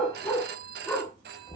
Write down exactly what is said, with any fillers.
(no speech)